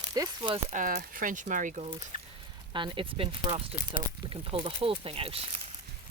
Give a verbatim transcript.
This was a French marigold and it's been frosted, so we can pull the whole thing out.